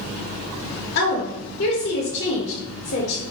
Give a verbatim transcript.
"Oh, your seat has changed," said